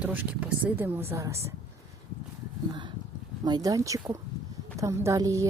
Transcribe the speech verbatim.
Трошки посидимо зараз на майданчику, там далі є